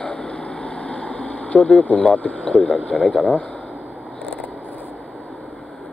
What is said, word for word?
ちょうどよく回ってこれたんじゃないかな。